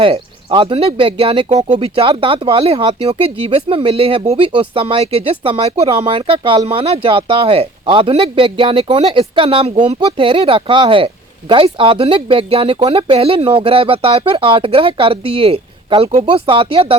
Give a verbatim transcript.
है। आधुनिक वैज्ञानिकों को भी चार दांत वाले हाथियों के जीवाश्म मिले हैं, वो भी उस समय के जिस समय को रामायण का काल माना जाता है। आधुनिक वैज्ञानिकों ने इसका नाम गोमपोथेरे रखा है। गाइस, आधुनिक वैज्ञानिकों ने पहले नौ ग्रह बताए, फिर आठ ग्रह कर दिए। कल को वो सात या दस